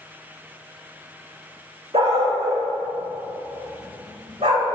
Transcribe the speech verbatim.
(no speech)